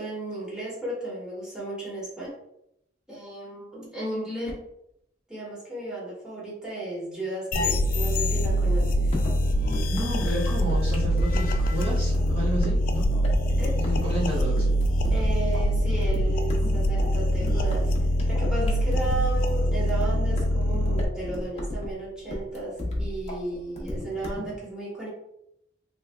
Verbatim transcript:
en inglés, pero también me gusta mucho en español. Em, en inglés, digamos que mi banda favorita es Judas Priest, no sé si la conoces. No, pero es como sacerdotes judas o algo así, ¿no? ¿Cuál es la traducción? Eh, sí, el sacerdote Judas. Lo que pasa es que la, esa banda es como de los años también ochentas y es una banda que es muy icónica.